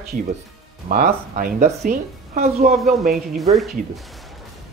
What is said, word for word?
ativas, mas ainda assim razoavelmente divertidas.